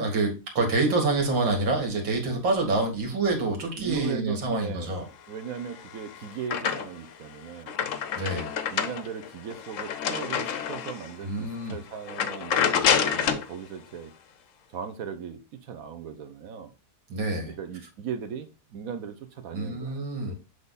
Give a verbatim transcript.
아 그 거의 데이터상에서만 아니라 이제 데이터에서 빠져나온 이후에도 쫓기는 이후에도 상황인 네. 거죠? 왜냐하면 그게 기계의 세상이기 때문에 네. 인간들을 기계 속에 투영을 시켜서 만든 음. 디지털 사회인데 거기서 이제 저항 세력이 뛰쳐나온 거잖아요. 네. 그러니까 이 기계들이 인간들을 쫓아다니는 거야. 음.